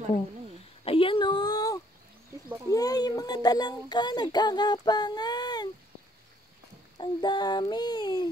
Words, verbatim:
Oh. Ayan o. Yay, yung mga talangka nagkakapangan. Ang dami.